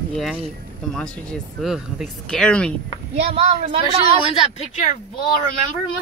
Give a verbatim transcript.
Yeah, the monster just, ugh, they scare me. Yeah, Mom, remember Especially the ones that picture of Bull, remember?